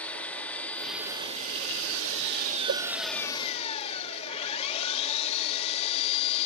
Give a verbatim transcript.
(no speech)